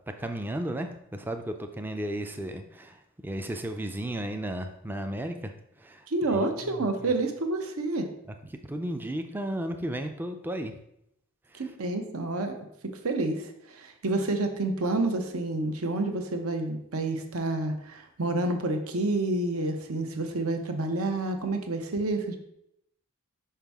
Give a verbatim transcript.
tá caminhando, né? Você sabe que eu tô querendo ir aí ser, ir aí ser seu vizinho aí na, na América. Que ótimo, feliz por você. Aqui tudo indica, ano que vem tô, tô aí. Que bênção, olha, fico feliz. E você já tem planos, assim, de onde você vai, vai estar morando por aqui? Assim, se você vai trabalhar, como é que vai ser?